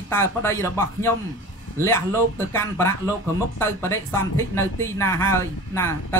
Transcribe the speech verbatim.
tờ bắt đây là bọc nhôm lẹ lô từ căn bạc lô của mốc tới và đệ sản thích nơi ti na hơi nà từ